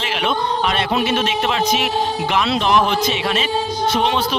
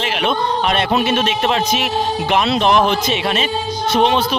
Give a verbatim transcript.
গেল। আর এখন কিন্তু দেখতে পাচ্ছি গান গাওয়া হচ্ছে এখানে। শুভমস্তু।